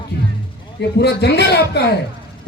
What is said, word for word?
ये पूरा जंगल आपका है।